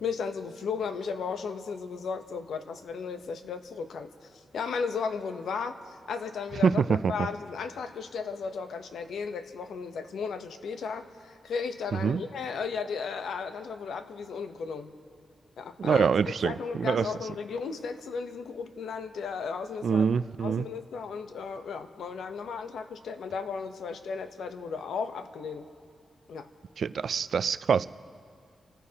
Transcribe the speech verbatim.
bin ich dann so geflogen, habe mich aber auch schon ein bisschen so gesorgt, so Gott, was, wenn du jetzt nicht wieder zurück kannst. Ja, meine Sorgen wurden wahr, als ich dann wieder doch war, habe ich diesen Antrag gestellt, das sollte auch ganz schnell gehen, sechs Wochen, sechs Monate später, kriege ich dann eine E-Mail, äh, ja, der äh, Antrag wurde abgewiesen ohne Begründung. Ja, naja, interesting. Es gab auch einen Regierungswechsel in diesem korrupten Land, der Außenminister, mm, Außenminister mm. und äh, ja, man hat einen nochmal Antrag gestellt, man darf auch nur zwei stellen, der zweite wurde auch abgelehnt. Ja. Okay, das, das ist krass.